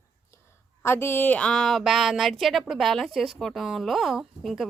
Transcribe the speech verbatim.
అది బ్యా నడిచేటప్పుడు బ్యాలెన్స్ చేసుకోవటంలో ఇంకా